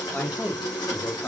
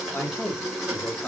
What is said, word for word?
I hope